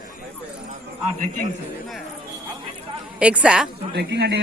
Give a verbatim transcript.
trekking ఎగ్సా trekking అంటే